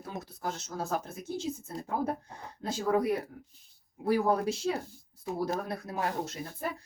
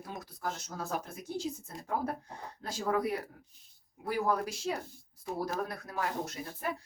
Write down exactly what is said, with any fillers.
Тому, хто скаже, що вона завтра закінчиться, це неправда. Наші вороги воювали би ще сто років, але в них немає грошей на це.